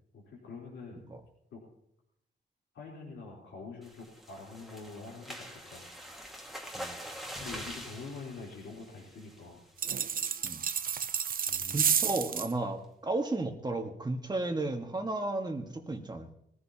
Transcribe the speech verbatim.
혹시 그러면은 좀 하이난이나 가오슝 쪽 알아보는 걸로 하는 게 낫겠다. 근데 여기도 동물원이나 이런 거 다 있으니까. 근처 아마 까오슝은 없더라고. 근처에는 하나는 무조건 있지 않아요?